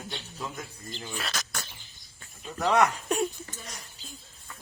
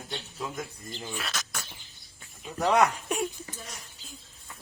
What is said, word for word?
จะสมศักดิ์ศรีนะเว้ยตัวตาบ้า